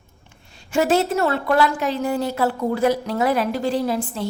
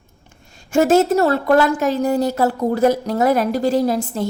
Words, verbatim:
ഹൃദയത്തിന് ഉൾക്കൊള്ളാൻ കഴിയുന്നതിനേക്കാൾ കൂടുതൽ നിങ്ങളെ രണ്ടുപേരെയും ഞാൻ സ്നേഹിക്കുന്നു.